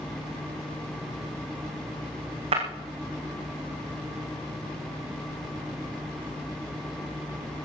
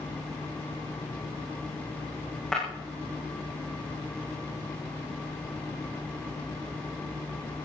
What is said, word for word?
(no speech)